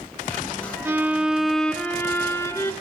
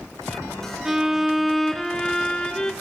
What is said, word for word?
(no speech)